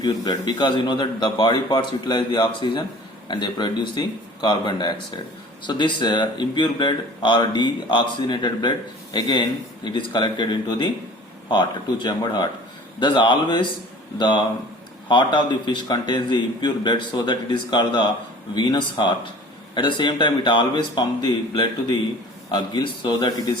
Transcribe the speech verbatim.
pure blood, because you know that the body parts utilize the oxygen and they produce the carbon dioxide. So this uh, impure blood or deoxygenated blood, again it is collected into the heart, two chambered heart. Thus always the heart of the fish contains the impure blood, so that it is called the venous heart. At the same time, it always pumps the blood to the uh, gills, so that it is